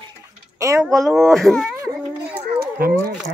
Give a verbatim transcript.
Em có luôn.